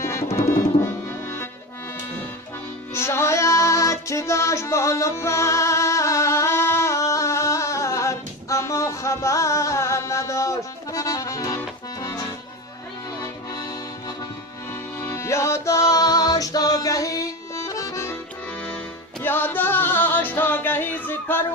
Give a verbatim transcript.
شاید که داشت بالا پر اما خبر نداشت. یادداشت آگهی یادداشت آگهی ز پر